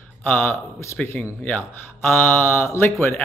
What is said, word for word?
Uh, speaking, yeah. Uh, liquid